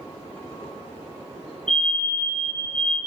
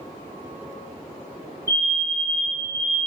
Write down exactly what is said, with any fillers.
(no speech)